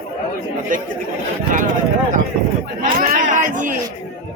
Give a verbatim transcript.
দেখতে